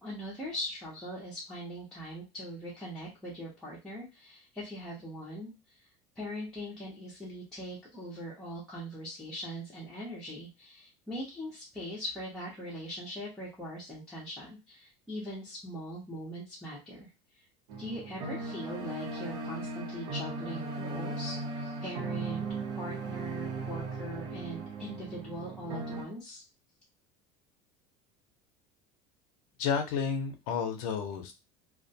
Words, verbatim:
Another struggle is finding time to reconnect with your partner if you have one. Parenting can easily take over all conversations and energy. Making space for that relationship requires intention. Even small moments matter. Do you ever feel like you're constantly juggling roles? Parent, partner, worker, and individual all at once? Juggling all those